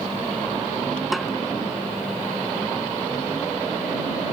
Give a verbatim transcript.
(no speech)